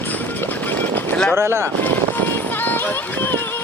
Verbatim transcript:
ఎలా